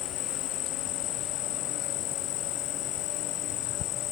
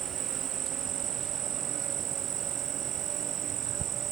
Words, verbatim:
(no speech)